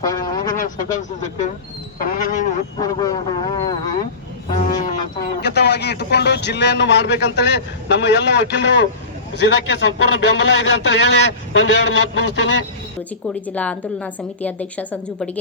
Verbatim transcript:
ಅಂಕಿತವಾಗಿ ಇಟ್ಟುಕೊಂಡು ಜಿಲ್ಲೆಯನ್ನು ಮಾಡ್ಬೇಕಂತೇಳಿ ನಮ್ಮ ಎಲ್ಲ ವಕೀಲರು ಇದಕ್ಕೆ ಸಂಪೂರ್ಣ ಬೆಂಬಲ ಇದೆ ಅಂತ ಹೇಳಿ ಒಂದೆರಡು ಮಾತು ಮುಗಿಸ್ತೀನಿ. ಚಿಕ್ಕೋಡಿ ಜಿಲ್ಲಾ ಆಂದೋಲನ ಸಮಿತಿ ಅಧ್ಯಕ್ಷ ಸಂಜು ಬಡಿಗೆ